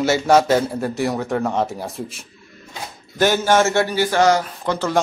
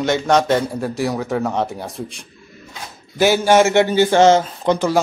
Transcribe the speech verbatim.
live natin, and then ito yung return ng ating uh, switch. Then uh, regarding this uh, control ng